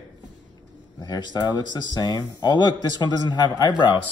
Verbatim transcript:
The hairstyle looks the same. Oh look, this one doesn't have eyebrows.